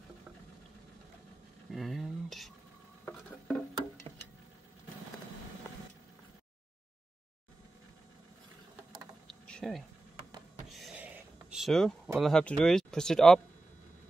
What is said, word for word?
And okay, so all I have to do is push it up